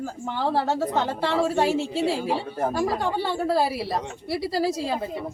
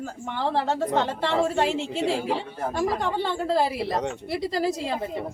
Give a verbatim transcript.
മാവ് നടേണ്ട സ്ഥലത്താണ് ഒരു തൈ നിൽക്കുന്നതെങ്കിൽ നമ്മൾ കവറിലാക്കേണ്ട കാര്യമില്ല, വീട്ടിൽ തന്നെ ചെയ്യാൻ പറ്റും.